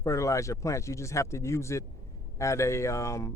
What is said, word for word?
fertilize your plants. You just have to use it at a um,